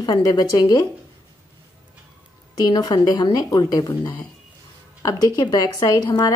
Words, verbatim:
फंदे बचेंगे, तीनों फंदे हमने उल्टे बुनना है। अब देखिए बैक साइड हमारा